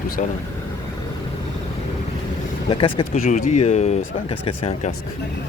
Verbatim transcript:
ça là. La casquette que je vous dis, euh, c'est pas un casquette, c'est un casque.